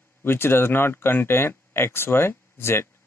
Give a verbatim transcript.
which does not contain x, y, z.